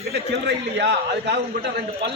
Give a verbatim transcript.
கிட்ட சில்லறை இல்லையா, அதுக்காக உங்ககிட்ட ரெண்டு பல்ல